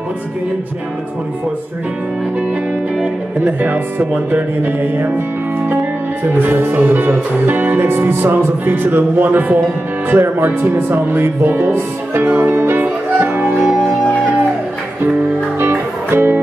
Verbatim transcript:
Once again, you're jamming at twenty-fourth street. In the house till one thirty in the A M. So this next song goes out to you. The next few songs will feature the wonderful Claire Martinez on lead vocals.